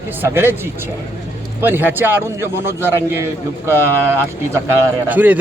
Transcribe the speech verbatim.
ही सगळ्याची इच्छा आहे, पण ह्याच्या आडून जे मनोज जरांगे आष्टीचा काळा